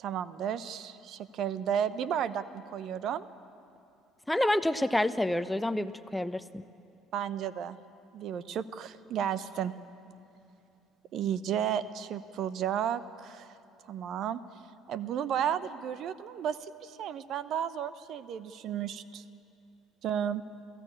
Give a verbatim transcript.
Tamamdır. Şekeri de bir bardak mı koyuyorum? Senle ben çok şekerli seviyoruz. O yüzden bir buçuk koyabilirsin. Bence de. Bir buçuk gelsin. İyice çırpılacak. Tamam. E bunu bayağıdır görüyordum ama basit bir şeymiş. Ben daha zor bir şey diye düşünmüştüm.